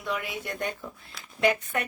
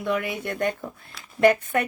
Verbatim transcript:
সুন্দর। এই যে দেখো ব্যাক সাইড